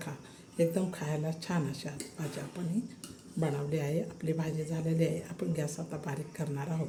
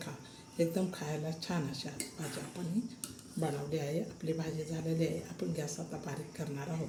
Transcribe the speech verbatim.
खा. एकदम खायला छान अशा भाजी आपण बनवली आहे. आपली भाजी झालेली आहे. आपण गॅस आता बारीक करणार आहोत.